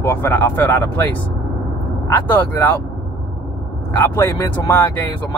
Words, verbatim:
I felt, I felt out of place. I thugged it out. I played mental mind games with my